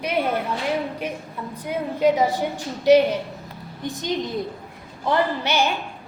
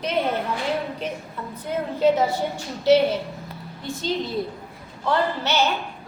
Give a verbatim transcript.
हैं, हमें उनके हमसे उनके दर्शन छूटे हैं, इसीलिए। और मैं